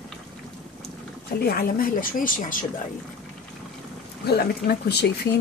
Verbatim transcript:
خليها على مهله شوي شي عشر دقايق. وهلا مثل ما انكم شايفين